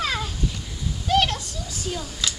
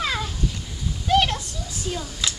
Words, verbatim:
Pero sucio.